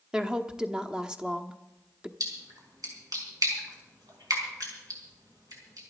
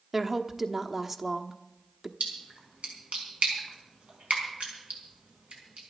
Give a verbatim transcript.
Their hope did not last long. The